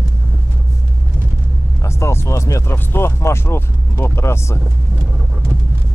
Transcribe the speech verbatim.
Остался у нас метров сто маршрут до трассы.